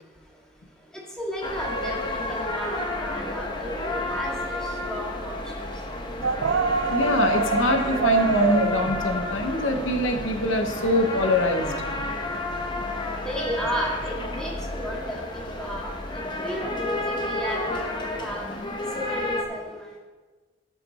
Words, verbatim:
It's a, like a never-ending rabbit and uh, everyone has such strong options. Yeah, it's hard to find common ground sometimes. I feel like people are so polarized. They are. It makes you wonder if uh, if we are losing reality to have civil disagreement.